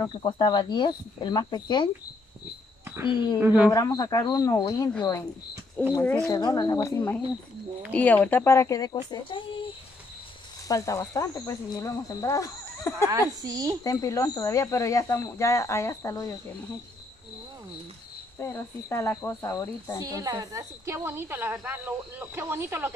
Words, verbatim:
que costaba diez, el más pequeño. Y uh-huh. logramos sacar uno indio en como siete dólares, algo así, imagínense. Uh-huh. Y ahorita para que dé cosecha y falta bastante, pues si ni lo hemos sembrado. Ah, sí. Está en pilón todavía, pero ya estamos, ya allá está el hoyo que hemos hecho. Uh-huh. Pero sí está la cosa ahorita. Sí, entonces... la verdad, sí, qué bonito, la verdad, lo, lo, qué bonito lo que